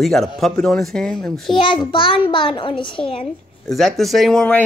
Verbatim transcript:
He got a puppet on his hand? Let me see. He has Bonbon on his hand. Is that the same one right